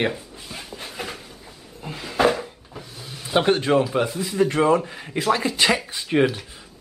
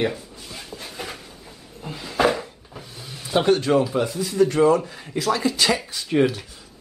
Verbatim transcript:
Yeah. So I'll look at the drone first. So this is the drone. It's like a textured